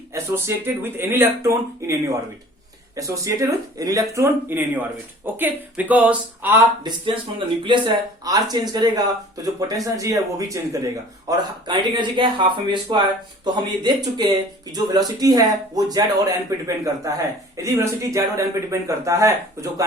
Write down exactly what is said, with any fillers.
associated with any electron in any orbit. Associated with any electron in any orbit. Okay, because r distance from the nucleus है, r change करेगा तो जो potential energy है वो भी change करेगा. और काइनेटिक एनर्जी क्या है? Half M we square. तो हम ये देख चुके हैं कि जो वेलोसिटी है वो z और n पे डिपेंड करता है. यदि वेलोसिटी z और n पे डिपेंड करता है तो जो